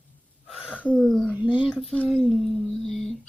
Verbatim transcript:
Merva Nure.